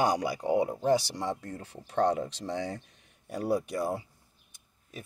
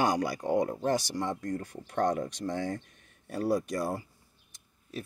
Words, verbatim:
like all the rest of my beautiful products, man. And look, y'all, if